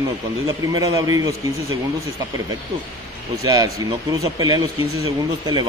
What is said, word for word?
Cuando es la primera de abril, los quince segundos está perfecto. O sea, si no cruza pelea en los quince segundos, te levantas.